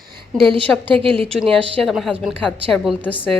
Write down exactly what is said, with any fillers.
daily shop থেকে লিচু নিয়ে আসছে, আমার হাজব্যান্ড খাচ্ছে আর বলতেছে